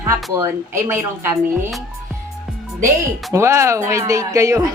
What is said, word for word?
hapon ay mayroon kaming date. Wow, sa, may date kayo.